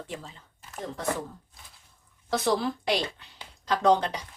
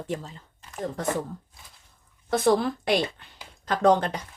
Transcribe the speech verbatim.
เตรียมไว้แล้วเริ่มผสมผสมไอ้ผักดองกันจ้ะ